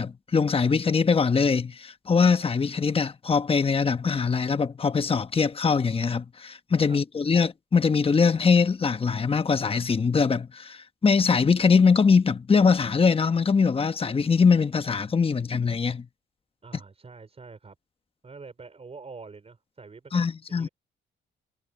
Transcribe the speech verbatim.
ลงสายวิทย์คณิตไปก่อนเลยเพราะว่าสายวิทย์คณิตอะพอไปในระดับมหาลัยแล้วแบบพอไปสอบเทียบเข้าอย่างเงี้ยครับมันจะมีตัวเลือกมันจะมีตัวเลือกให้หลากหลายมากกว่าสายศิลป์เพื่อแบบไม่สายวิทย์คณิตมันก็มีแบบเรื่องภาษาด้วยเนาะมันก็มีแบบว่าสายวิทย์คณิตที่มันเป็นภาษาก็มีเหมือนกันอะไรเงี้ยอ่าใช่ใช่ครับมันก็เลยไปโอเวอร์ออลเลยเนาะสายวิทย์มันใช่ก็จใช่ริง